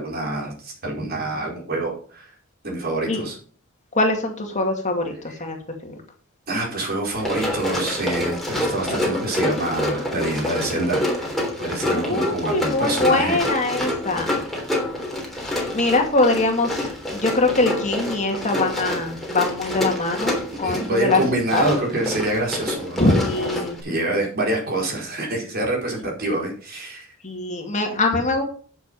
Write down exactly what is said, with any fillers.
alguna, alguna, algún juego de mis ¿Y favoritos. cuáles son tus juegos favoritos en específico? Ah, pues juegos favoritos, eh, me gusta bastante uno que se llama La Leyenda de Zelda. El estilo de juego como Uy, algún muy personaje. buena esa. Mira, podríamos, yo creo que el King y esa van a, van muy de la mano con Mm, eso de Vaya las combinado, creo que sería gracioso, ¿verdad? y, Que lleve varias cosas, y sea representativa, ¿ve? y me, a mí me gusta.